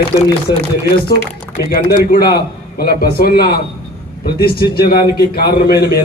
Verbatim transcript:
తెలియజేస్తూ మీకు అందరికి కూడా మళ్ళా బసవన్న ప్రతిష్ఠించడానికి కారణమైన